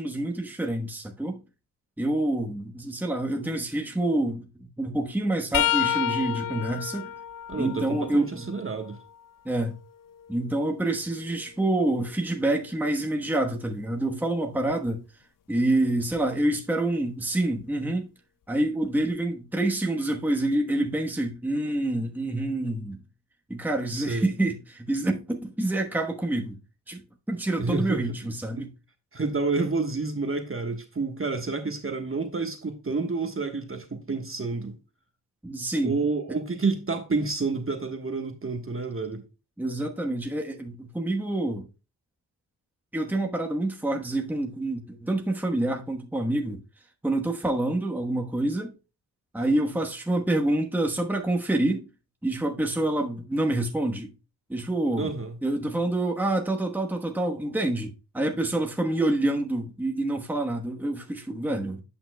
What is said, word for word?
muito diferentes, sacou? Eu, sei lá, eu tenho esse ritmo um pouquinho mais rápido em estilo de, de conversa, Ah, não, tá então completamente eu, acelerado. é, então eu preciso de, tipo, feedback mais imediato, tá ligado? Eu falo uma parada e, sei lá, eu espero um sim, uhum, aí o dele vem três segundos depois, ele, ele pensa, e, hum, uhum, e, cara, isso Sei. aí, isso aí, isso aí acaba comigo. Tipo, tira todo o meu ritmo, sabe? Dá um nervosismo, né, cara? Tipo, cara, será que esse cara não tá escutando ou será que ele tá, tipo, pensando? Sim. Ou o que que ele tá pensando pra tá demorando tanto, né, velho? Exatamente. É, é, comigo, eu tenho uma parada muito forte, dizer, com, com- tanto com familiar quanto com amigo, quando eu tô falando alguma coisa, aí eu faço tipo, uma pergunta só para conferir, e tipo, a pessoa ela não me responde. E, tipo, Aham. eu tô falando, ah, tal, tal, tal, tal, tal, tal, entende? Aí a pessoa ela fica me olhando e, e não fala nada. Eu fico tipo, velho.